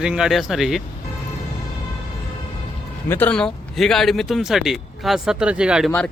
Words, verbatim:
Ring गाडी असणार आहे ही मित्रांनो. ही गाडी मी तुमच्यासाठी खास सतराची गाडी मार्क